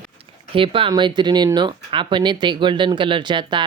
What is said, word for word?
हे पहा मैत्रिणींनो, आपण येथे गोल्डन कलरच्या तार